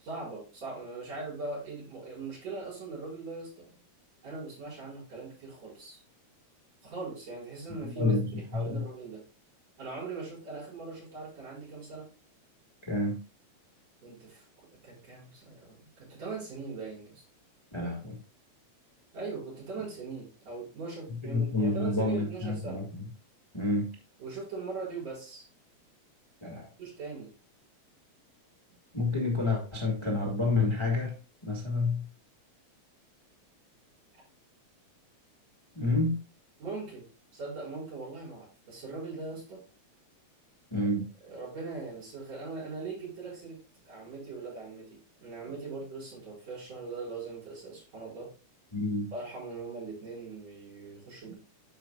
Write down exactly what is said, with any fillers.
صعبة صعبة، أنا مش عارف بقى ايه الم- المشكلة اصلا الراجل ده يا اسطى، انا ما بسمعش عنه كلام كتير خالص خالص، يعني تحس ان في خالص. ميستري حوالين الراجل ده. انا عمري ما شفت، انا اخر مرة شفت عارف كان عندي كام سنة؟ كام؟ كنت في كان كام سنة يا رب؟ كنت ثمان سنين باين يا اسطى. يا لهوي. ايوه كنت ثمان سنين او اتناشر، يعني يا ثمان سنين يا الموضوع اتناشر مش سنة. عارف. أمم. وشفت المرة دي وبس، يا لهوي. مش تاني. ممكن يكون عشان كان هربان من حاجة مثلا. أمم. ممكن، تصدق ممكن، والله ما اعرف، بس الراجل ده يا اسطى أمم. ربنا يعني، بس انا انا ليه جبت لك سيره عمتي وولاد عمتي؟ ان عمتي برضه لسه متوفيه الشهر ده، اللي هو زي ما انت لسه، سبحان الله. أمم. الله يرحمهم هما الاثنين ويخشوا